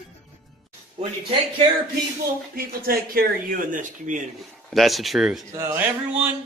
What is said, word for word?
When you take care of people, people take care of you in this community. That's the truth. So everyone,